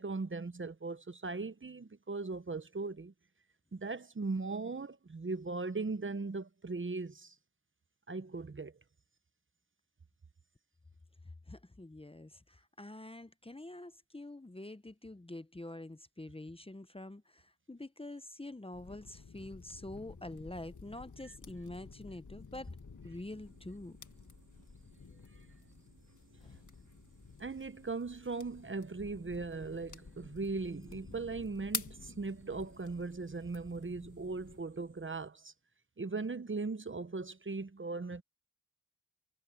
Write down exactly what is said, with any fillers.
on themselves or society because of a story, that's more rewarding than the praise I could get. Yes. And can I ask you, where did you get your inspiration from? Because your novels feel so alive, not just imaginative, but real too. And it comes from everywhere, like really people I meant, snipped of conversation, memories, old photographs, even a glimpse of a street corner